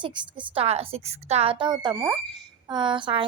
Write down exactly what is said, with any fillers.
సిక్స్కి స్టా సిక్స్కి స్టార్ట్ అవుతాము. సాయంత్రం